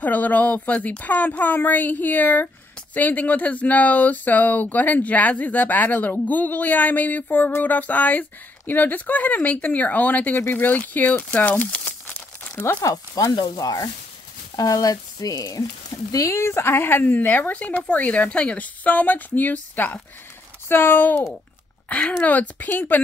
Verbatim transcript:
Put a little fuzzy pom-pom right here. Same thing with his nose. So go ahead and jazz these up. Add a little googly eye maybe for Rudolph's eyes. You know, just go ahead and make them your own. I think it would be really cute. So I love how fun those are. Uh, let's see. These I had never seen before either. I'm telling you, there's so much new stuff. So I don't know. It's pink, but